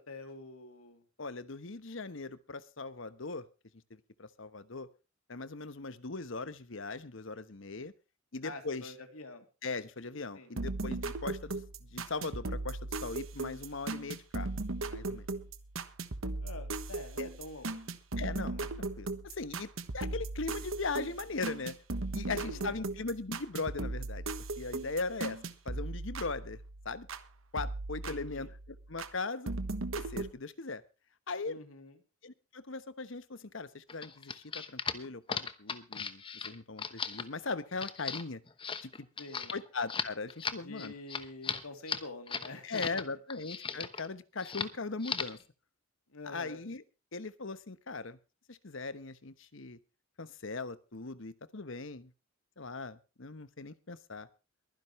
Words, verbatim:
até o Olha, do Rio de Janeiro pra Salvador, que a gente teve que ir pra Salvador, é mais ou menos umas duas horas de viagem, duas horas e meia, e Ah, vocês foram depois de avião. é, a gente foi de avião. E Sim. depois de Costa do de Salvador pra Costa do Sauípe, mais uma hora e meia de carro, mais ou menos. Hã, é, não é tão longe. É, não, mais tranquilo. Assim, e é aquele clima de viagem maneira, né. E a gente estava em clima de Big Brother, na verdade, porque a ideia era essa, fazer um Big Brother, sabe. quatro, oito elementos Entendi. dentro de uma casa, e seja o que Deus quiser. Aí, Uhum. ele foi conversar com a gente e falou assim: "Cara, se vocês quiserem desistir, tá tranquilo, eu pago tudo e vocês não tomam prejuízo", mas sabe aquela carinha de que Sim. coitado, cara, a gente falou: "Mano" De estão sem dono, né. É, exatamente, cara cara de cachorro que caiu da mudança. Aham. Aí, ele falou assim: "Cara, se vocês quiserem, a gente cancela tudo e tá tudo bem, sei lá, eu não sei nem o que pensar".